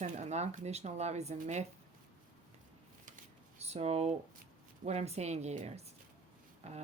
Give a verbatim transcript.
and unconditional love is a myth. So what I'm saying is,